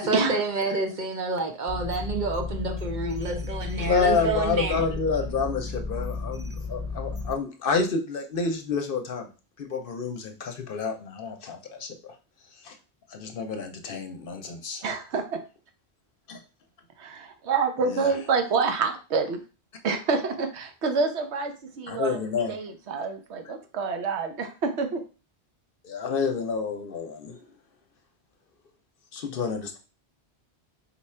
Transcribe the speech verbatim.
That's what they made it seem. They're like, oh, that nigga opened up a room. Let's go in there. Bro, Let's go bro, in there. I don't do that drama shit, bro. I'm, I'm, I'm, I used to, like, niggas used to do this all the time. People open rooms and cuss people out. Nah, I don't have time for that shit, bro. I'm just not gonna entertain nonsense. Yeah, because yeah. It's like, what happened? Because I was surprised to see you on the stage. So I was like, what's going on? Yeah, I don't even know what was going on. Sultana just